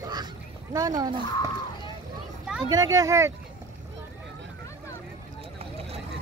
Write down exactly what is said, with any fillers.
No, no, no. You're gonna get hurt.